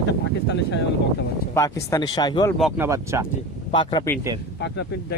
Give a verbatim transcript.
পাকিস্তানি শাহিওয়াল বকনা বাচ্চা পাকিস্তানি শাহিওয়াল বকনা বাচ্চা পাকড়া প্রিন্টের পাকড়া প্রিন্ট